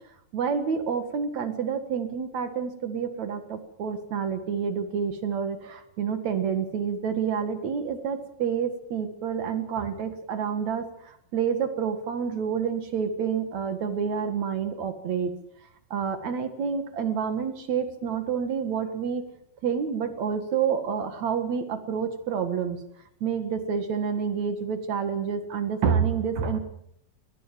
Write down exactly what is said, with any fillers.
While we often consider thinking patterns to be a product of personality, education, or you know tendencies, the reality is that space, people, and context around us plays a profound role in shaping uh, the way our mind operates. Uh, and I think environment shapes not only what we think but also uh, how we approach problems, make decision, and engage with challenges. Understanding this